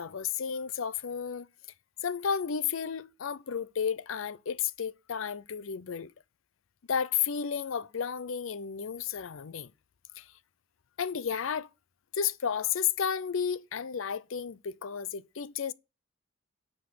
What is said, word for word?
our scenes of home. Sometimes we feel uprooted and it's take time to rebuild that feeling of belonging in new surrounding. And yet, this process can be enlightening because it teaches